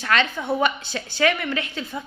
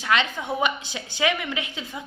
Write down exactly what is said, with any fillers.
عارفه هو شامم ريحه الفاكهه